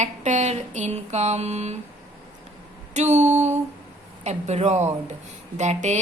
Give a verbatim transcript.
Actor income to abroad, that is